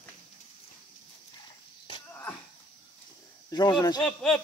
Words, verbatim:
Jean, hop, hop, hop.